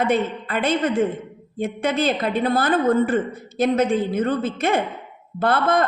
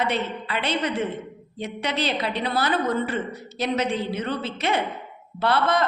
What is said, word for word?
அதை அடைவது எத்தகைய கடினமான ஒன்று என்பதை நிரூபிக்க பாபா